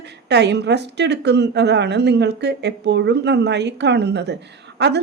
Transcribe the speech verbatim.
Time rest എടുക്കുന്നതാണ് നിങ്ങൾക്ക് എപ്പോഴും നന്നായി കാണുന്നത്. അത്